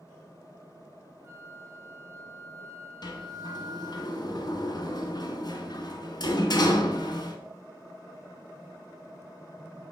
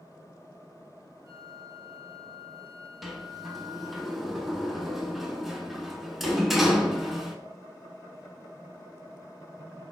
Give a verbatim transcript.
(no speech)